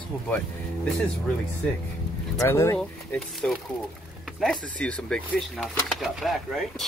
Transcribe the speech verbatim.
But this is really sick, it's right, cool. Lily? It's so cool. It's nice to see some big fish now since you got back, right?